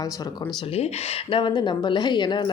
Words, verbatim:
பால் சுரக்கும்னு சொல்லி நான் வந்து நம்பலை. ஏன்னா